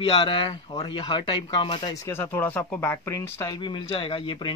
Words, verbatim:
भी आ रहा है और ये हर टाइप काम आता है। इसके साथ थोड़ा सा आपको बैक प्रिंट स्टाइल भी मिल जाएगा। ये प्रिंट